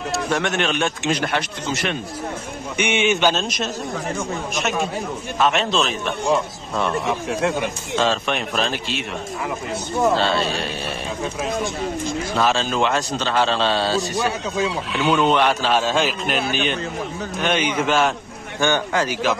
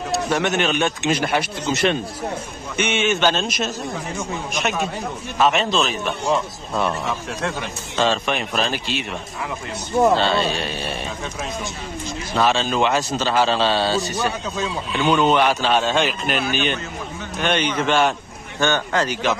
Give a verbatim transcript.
ثمانية غلات كمجن حاجة تكمشن إيه زبعنا نش شحال أربعين دور يذبح آه أربعين فرانك كيف يذبح آه نهار النوعاس ندر نهار سيسة المنوعات نهار هاي قنانية هاي ذبان ها هذه قبل